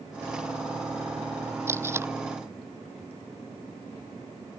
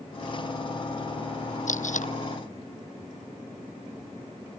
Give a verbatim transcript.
(no speech)